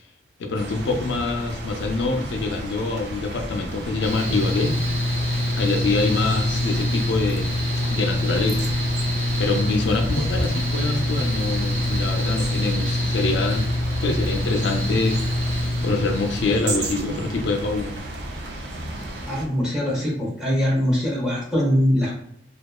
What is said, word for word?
De pronto un poco más, más al norte, llegando a un departamento que se llama Ibagué. Allá sí hay más de ese tipo de, de naturaleza. Pero mi zona como tal, así cuevas, pues no, la verdad no tenemos. Sería, pues, sería interesante conocer murciélagos y otro tipo de fauna. Ah, murciélago, sí, pues había murciélago harto en la